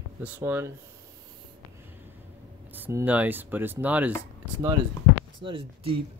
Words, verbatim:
This one, it's nice, but it's not as it's not as it's not as deep